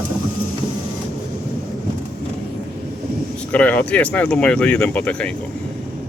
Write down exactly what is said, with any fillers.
Скрегот є, ну, я думаю, доїдемо потихеньку.